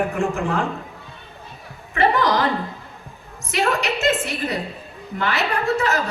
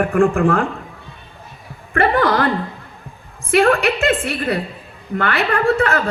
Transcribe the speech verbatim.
कोनो प्रमाण प्रमाण सेहो एते शीघ्र माय बाबू त